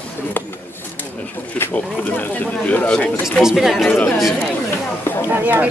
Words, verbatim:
En soms schoppen de mensen de deur uit met de deur uit.